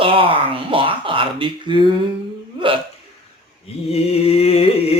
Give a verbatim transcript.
Tong mahar dikeun. Ieu